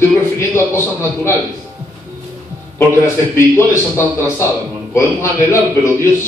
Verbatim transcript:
Estoy refiriendo a cosas naturales. Porque las espirituales son tan trazadas, hermano. Podemos anhelar, pero Dios